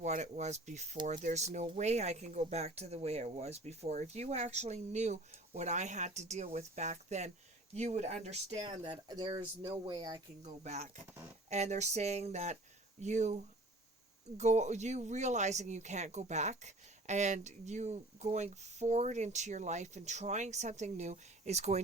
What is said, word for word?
what it was before. There's no way I can go back to the way it was before. If you actually knew what I had to deal with back then, you would understand that there's no way I can go back. And they're saying that you go, you realizing you can't go back, and you going forward into your life and trying something new is going